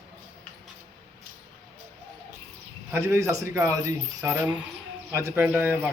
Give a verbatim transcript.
ਹਾਂਜੀ ਬਾਈ, ਸਤਿ ਸ੍ਰੀ ਅਕਾਲ ਜੀ ਸਾਰਿਆਂ ਨੂੰ। ਅੱਜ ਪਿੰਡ ਆਏ ਆ